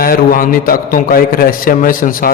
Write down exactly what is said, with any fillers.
रूहानी ताकतों का एक रहस्यमय संसार